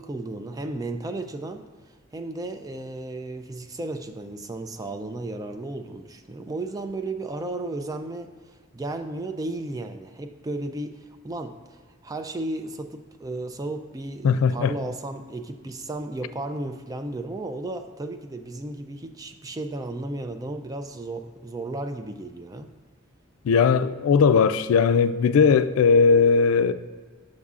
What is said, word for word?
kıldığını hem mental açıdan hem de e, fiziksel açıdan insanın sağlığına yararlı olduğunu düşünüyorum. O yüzden böyle bir ara ara özenme gelmiyor değil yani. Hep böyle bir ulan her şeyi satıp e, savup bir tarla alsam, ekip biçsem yapar mıyım falan diyorum ama o da tabii ki de bizim gibi hiçbir şeyden anlamayan adamı biraz zor, zorlar gibi geliyor. Ha? Ya o da var. Yani bir de